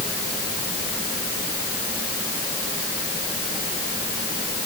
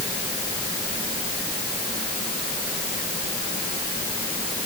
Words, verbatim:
(no speech)